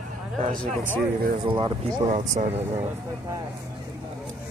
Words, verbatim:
As you can see, there's a lot of people outside right now.